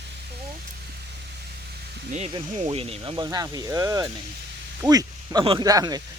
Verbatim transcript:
นี่เป็นหูอยู่นี่มาเบิ่งทางพี่เออนี่อุ้ยมาเบิ่งทางเลย